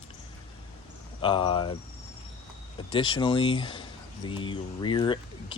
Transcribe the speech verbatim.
Uh, additionally, the rear